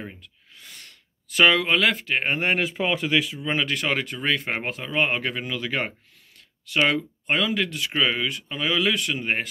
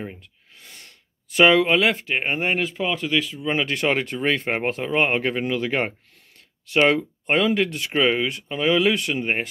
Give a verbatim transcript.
So I left it, and then as part of this, when I decided to refurb, I thought, right, I'll give it another go. So I undid the screws and I loosened this,